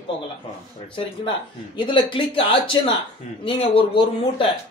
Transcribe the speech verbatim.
போகலாம். சரிங்களா? இதுல கிளிக் ஆச்சுன்னா நீங்க ஒரு ஒரு மூட்டை